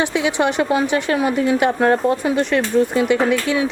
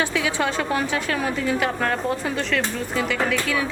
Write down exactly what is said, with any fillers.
থেকে ছয়শো পঞ্চাশের মধ্যে কিন্তু আপনারা পছন্দসই ব্রুজ কিন্তু এখান থেকে কিনে